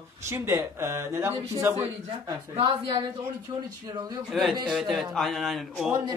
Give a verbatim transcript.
Şimdi e, neden bu pizza şey bu? Evet, bazı yerlerde on iki on üç lira oluyor. Burada evet, beş evet, lira evet. Aynen aynen. O,